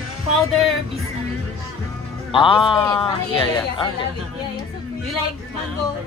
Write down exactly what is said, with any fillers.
powder biscuit. Ah, yeah, yeah. Okay. Yeah, yeah. So you like mango?